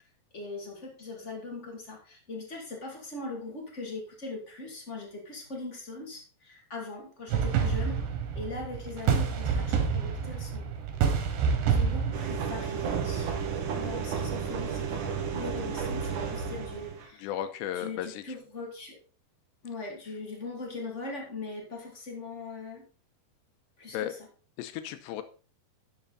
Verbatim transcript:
Et ils ont fait plusieurs albums comme ça. Les Beatles, c'est pas forcément le groupe que j'ai écouté le plus. Moi, j'étais plus Rolling Stones avant, quand j'étais plus jeune. Et là, avec les années, je trouve que les Beatles sont beaucoup plus variés dans ce qu'ils ont fait musicalement. Rolling Stones, c'était du, du rock euh, du, basique. Du pur rock. Ouais, du, du bon rock'n'roll, mais pas forcément euh, plus que Euh, ça. Est-ce que tu pourrais